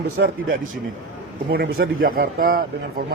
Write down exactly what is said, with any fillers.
Besar tidak di sini. Kemudian besar di Jakarta dengan format